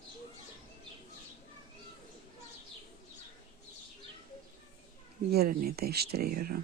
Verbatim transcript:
Yerini değiştiriyorum.